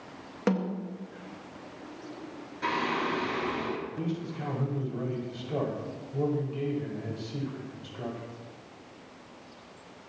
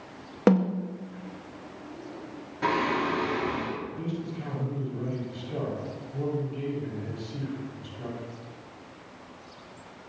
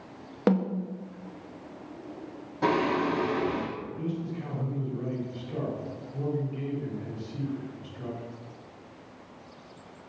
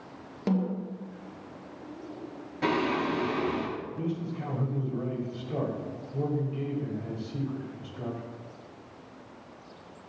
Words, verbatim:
Just as Calhoun was ready to start, Morgan gave him his secret instructions.